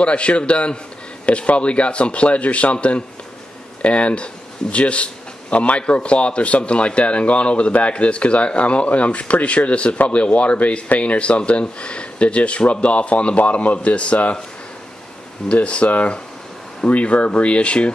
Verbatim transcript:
What I should have done is probably got some pledge or something and just a micro cloth or something like that and gone over the back of this, because I'm, I'm pretty sure this is probably a water-based paint or something that just rubbed off on the bottom of this uh, this uh, reverb reissue.